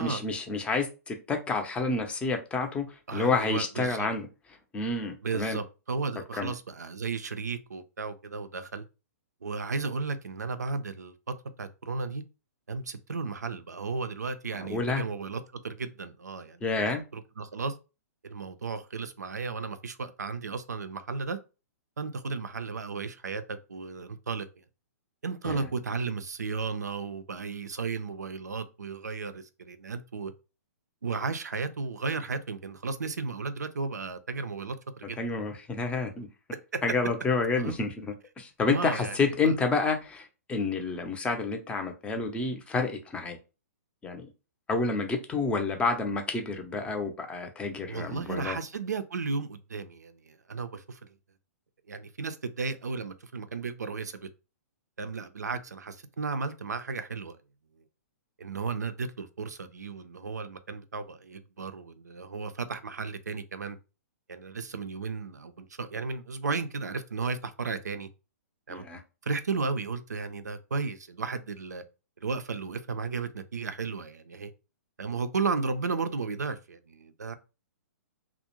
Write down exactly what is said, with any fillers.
مش آه. مش مش عايز تتّك على الحالة النفسية بتاعته اللي هو أيوه هيشتغل بالضبط. عنده. إمم، تمام. بالضبط، هو ده، طب كمّل. فخلاص بقى زي شريك وبتاع وكده ودخل، وعايز أقول لك إن أنا بعد الفترة بتاعة كورونا دي، تمام، سِبت له المحل، بقى هو دلوقتي يعني تاجر معقولة! موبايلات شاطر جدًا، آه، يعني أنا قُلت ياه! له كده خلاص الموضوع خلص معايا وأنا ما فيش وقت عندي أصلًا للمحل ده، فأنت خُد المحل بقى وعيش حياتك وانطلق يعني. انطلق ياه! واتعلّم الصيانة وبقى يصاين موبايلات ويغيّر إسكرينات و وعاش حياته وغيّر حياته، يمكن خلاص نسي المقاولات دلوقتي هو بقى تاجر موبايلات شاطر جدًا. ياه! حاجة لطيفة تمام؟ جدًا. طب أنت آه، يعني حسّيت ف إمتى بقى إن المساعدة اللي أنت عملتها له دي فرقِت معاه؟ يعني أول لمّا جِبته والّا بعد أمّا كبر بقى وبقى تاجر والله أنا موبايلات؟ حسّيت بيها كل يوم قدّامي، يعني أنا وباشوف ال يعني في ناس تتضايق أوي لمّا تشوف المكان بيكبر وهي سابته، فاهم، لأ بالعكس أنا حسّيت إن أنا عملت معاه حاجة حلوة، يعني إن هو إن أنا ادّيت له الفرصة دي وإن هو المكان بتاعه بقى يكبر وإن هو فتح محل تاني كمان، يعني أنا لسه من يومين أو من ش يعني من أسبوعين كده عرفت إن هو هيفتح فرع تاني، تمام، ياه! فرحت له أوي، قُلت يعني ده كويس الواحد ال الوقفة اللي وقفها معاه جابت نتيجة حلوة يعني أهي، فاهم، وهو كلّه عند ربنا برضه ما بيضيعش يعني ده